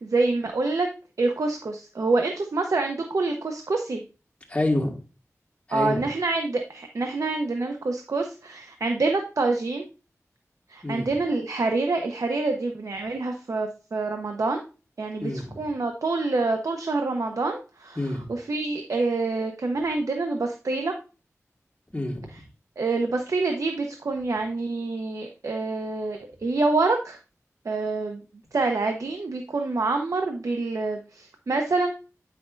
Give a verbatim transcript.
زي ما اقولك الكسكس، هو انتوا في مصر عندكم الكسكسي. ايوه اه ايوه. نحنا عند نحنا عندنا الكسكس، عندنا الطاجين، مم. عندنا الحريرة. الحريرة دي بنعملها في في رمضان، يعني مم. بتكون طول طول شهر رمضان. مم. وفي آه كمان عندنا البسطيلة. مم. آه البسطيلة دي بتكون يعني آه هي ورق آه بتاع العجين، بيكون معمر بال مثلا